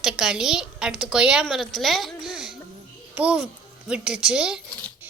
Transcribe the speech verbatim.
தக்காளி அடுத்து கொய்யா மரத்தில் பூ விட்டுச்சு.